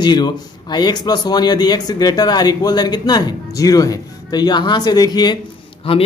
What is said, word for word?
Zero, x plus one यदि x greater or equal then कितना है जीरो है। तो यहाँ से देखिए हम